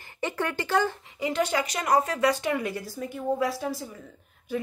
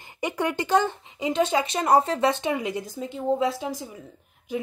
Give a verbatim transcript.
एक critical intersection of A western religion, जिसमें कि वो वेस्टर्न से